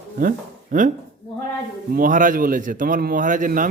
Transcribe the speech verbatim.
হ্যাঁ হ্যাঁ মহারাজ বলেছে। তোমার মহারাজের নাম